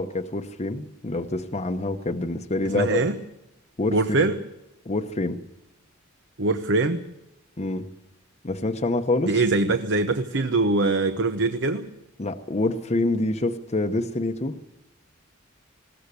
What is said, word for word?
كانت وور فريم، لو تسمع عنها، وكانت بالنسبة لي اسمها لعبة ايه؟ وور فريم. وورفير. وور فريم. وور فريم امم ما سمعتش عنها دي ايه؟ خالص. زي بات زي باتل فيلد وكول اوف ديوتي كده؟ لا، وور فريم دي شفت ديستني تو.